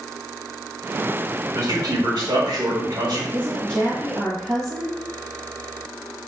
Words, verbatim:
Mister T-Bird stopped short and concentrated. Isn't Jackie our cousin?